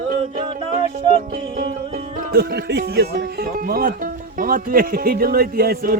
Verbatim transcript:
মামা মামা তুই এইটা লইতে আইছ